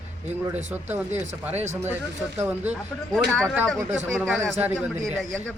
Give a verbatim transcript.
எங்களுடைய சொத்தை வந்து பறையர் சமுதாயத்தின் சொத்தை வந்து கோழி பட்டா போட்ட சம்பந்தமான விசாரிக்க வந்திருக்கேன்.